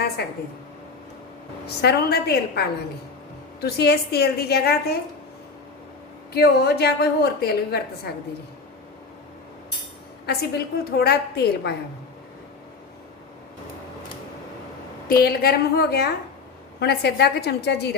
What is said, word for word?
ਪਾ ਸਕਦੇ ਹੋ। ਸਰੋਂ ਦਾ ਤੇਲ ਪਾ ਲਾਂਗੇ। ਤੁਸੀਂ ਇਸ ਤੇਲ ਦੀ ਜਗ੍ਹਾ ਤੇ ਘਿਓ ਜਾਂ ਕੋਈ ਹੋਰ ਤੇਲ ਵੀ ਵਰਤ ਸਕਦੇ ਜੀ। ਅਸੀਂ ਬਿਲਕੁਲ ਥੋੜਾ ਤੇਲ ਪਾਇਆ। ਤੇਲ ਗਰਮ ਹੋ ਗਿਆ। ਹੁਣ ਅਸੀਂ ਅੱਧਾ ਕੁ ਚਮਚਾ ਜੀਰਾ